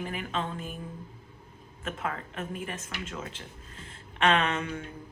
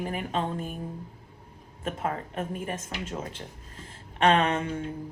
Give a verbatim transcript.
and owning the part of me that's from Georgia. Um,